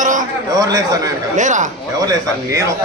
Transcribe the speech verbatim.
ఎవరు లేరు సార్, లేరా ఎవరు లేదు సార్, నేను